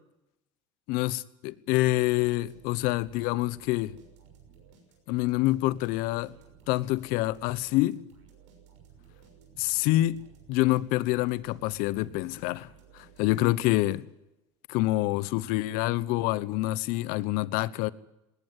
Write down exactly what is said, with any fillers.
No es, eh, o sea, digamos que a mí no me importaría tanto quedar así si yo no perdiera mi capacidad de pensar. O sea, yo creo que como sufrir algo, algún así, algún ataque